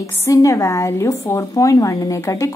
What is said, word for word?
x ന്റെ value four point one നെക്കാട്ടി